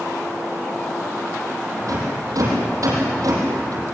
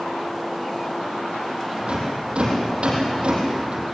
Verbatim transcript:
(no speech)